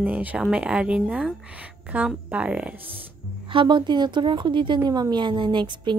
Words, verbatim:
Siya ang may-ari ng Camp Pares. Habang tinuturuan ko dito ni Ma'am Yana na explain